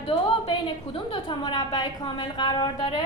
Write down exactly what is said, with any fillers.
دو بین کدوم دوتا مربع کامل قرار داره؟